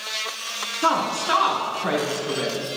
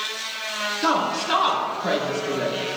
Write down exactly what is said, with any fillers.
Stop! Stop! Cries Mister Red.